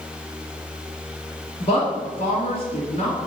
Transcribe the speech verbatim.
But farmers did not